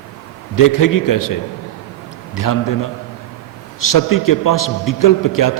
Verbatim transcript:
देखेगी कैसे? ध्यान देना, सती के पास विकल्प क्या था?